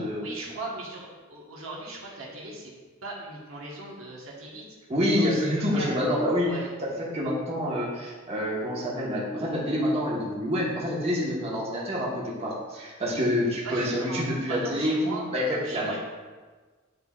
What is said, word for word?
Oui, je crois, mais sur au aujourd'hui, je crois que la télé, c'est pas uniquement les ondes, heu, satellites, Oui, il y a plus aussi du tout parce que maintenant, bah, oui, ouais. tu as le fait que maintenant, heu heu, comment ça s'appelle? Bah, en fait, la télé maintenant elle est devenue web. En fait, la télé c'est devenu un ordinateur un peu quelque part. Parce que tu peux Pas aller sur toujours, YouTube hein. depuis la Maintenant, chez télé ou moi bah, il y a que il y a chez bah